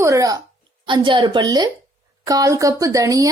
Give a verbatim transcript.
ஒரு அஞ்சாறு பல்லு, கால் கப்பு தனியா,